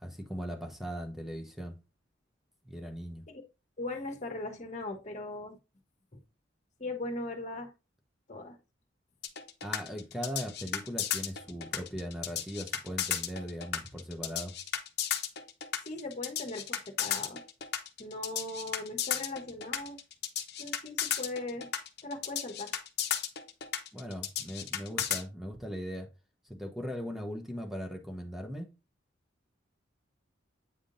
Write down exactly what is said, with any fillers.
así como a la pasada en televisión, y era niño. Sí, igual no está relacionado, pero sí es bueno verlas todas. Ah, eh, cada película tiene su propia narrativa, se puede entender, digamos, por separado. Sí, se puede entender por separado. No, no está relacionado, pero sí se puede, te las puedes saltar. Bueno, me, me gusta, me gusta la idea. ¿Se te ocurre alguna última para recomendarme?